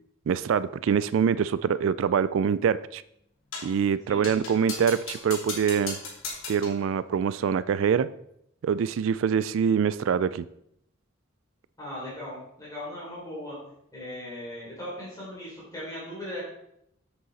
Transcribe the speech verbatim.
mestrado, porque nesse momento eu, sou tra eu trabalho como intérprete. E trabalhando como intérprete, para eu poder ter uma promoção na carreira, eu decidi fazer esse mestrado aqui. Ah, legal, legal, não, é uma boa. É, eu estava pensando nisso, porque a minha dúvida é